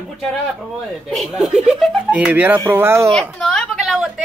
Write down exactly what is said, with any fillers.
Cucharada probó de volar. Y hubiera probado... No, porque la boté.